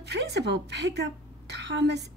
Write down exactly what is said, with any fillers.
principal picked up Thomas